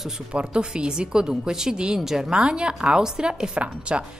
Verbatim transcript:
su supporto fisico, dunque C D in Germania, Austria e Francia.